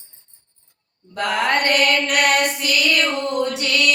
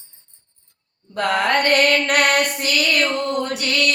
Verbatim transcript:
बारे न शिवजी